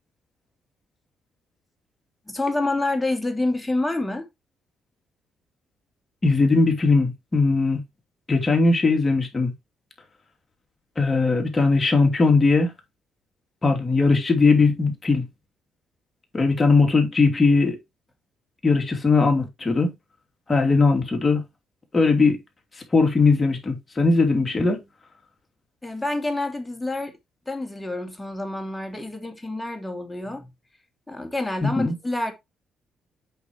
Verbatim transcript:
Son zamanlarda izlediğin bir film var mı? İzlediğim bir film. Hmm, geçen gün şey izlemiştim. Ee, bir tane şampiyon diye, pardon, yarışçı diye bir film. Böyle bir tane MotoGP yarışçısını anlatıyordu. Hayalini anlatıyordu. Öyle bir spor filmi izlemiştim. Sen izledin mi bir şeyler? Ee, Ben genelde dizilerden izliyorum son zamanlarda. İzlediğim filmler de oluyor. Ee, Hı Genelde ama hı. diziler